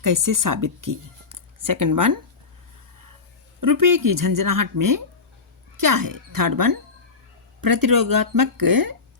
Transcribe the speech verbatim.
कैसे साबित की। सेकंड वन, रुपये की झंझनाहट में क्या है। थर्ड वन, प्रतियोगात्मक